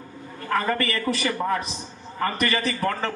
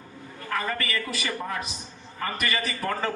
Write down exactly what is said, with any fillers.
আগামী একুশে মার্চ আন্তর্জাতিক বন্য